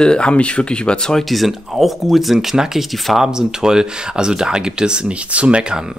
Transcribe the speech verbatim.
haben mich wirklich überzeugt. Die sind auch gut, sind knackig, die Farben sind toll. Also da gibt es nichts zu meckern.